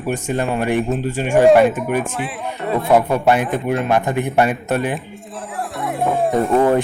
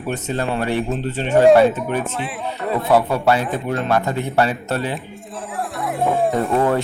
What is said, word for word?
করছিলাম, আমার এই বন্ধুর জন্য সবাই পানিতে পড়েছি। ও ফাফা পানিতে পড়ে মাথা দেখি পানির তলে, তো ও